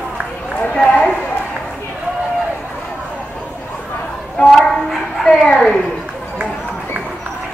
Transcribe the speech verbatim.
Okay? Norton Ferry.